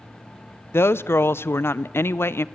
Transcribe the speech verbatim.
those girls who were not in any way